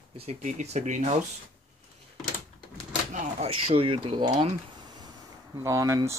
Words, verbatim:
Basically it's a greenhouse. Now I'll show you the lawn lawn and